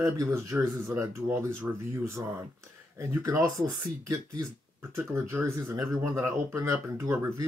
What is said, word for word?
fabulous jerseys that I do all these reviews on. And you can also see, get these particular jerseys and every one that I open up and do a review